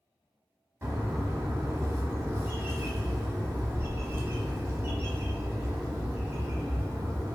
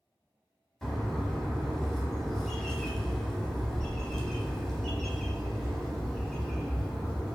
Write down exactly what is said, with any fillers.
(no speech)